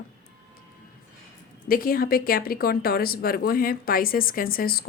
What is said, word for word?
देखिए यहाँ पे कैप्रिकॉर्न, टॉरस, वर्गो हैं, पाइसेस, कैंसर,